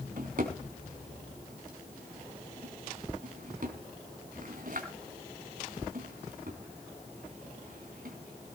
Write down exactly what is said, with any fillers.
(no speech)